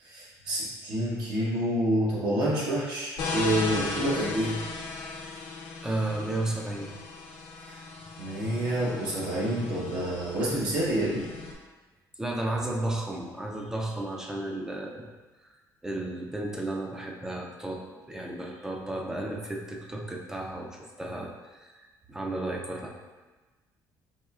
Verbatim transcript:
ستين كيلو؟ طب والله مش وحش. إيه كيلو قد ايه؟ آه مية وسبعين. مية وسبعين؟ طب ده وزن مثالي يا ابني. لا ده أنا عايز أتضخم، عايز أتضخم عشان ال- البنت اللي أنا بحبها بتقعد يعني ب- ب- ب- بقلب في التيك توك بتاعها وشفتها عاملة لايك ولا